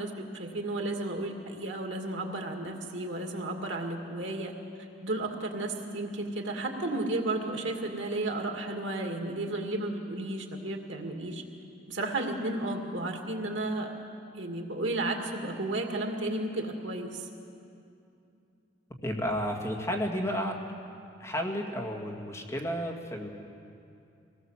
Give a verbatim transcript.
الناس بيبقوا شايفين إن هو لازم أقول الحقيقة ولازم أعبّر عن نفسي ولازم أعبّر عن اللي جوايا، دول أكتر ناس يمكن كده. حتى المدير برضه بيبقى شايف إن أنا ليّا آراء حلوة، يعني ليه يفضل ليه ما بتقوليش، طب ليه ما بتعمليش؟ بصراحة الاتنين آه، بيبقوا عارفين إن أنا يعني باقول العكس وبيبقى جوايا كلام تاني ممكن يبقى كويس. يبقى في الحالة دي بقى حَلِّك أو المشكلة في ال